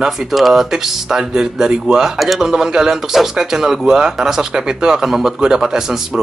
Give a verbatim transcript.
Nah, itu uh, tips tadi dari, dari gua. Ajak teman-teman kalian untuk subscribe channel gua, karena subscribe itu akan membuat gua dapat essence, bro.